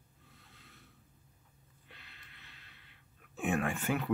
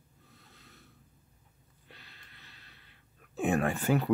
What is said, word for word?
And I think we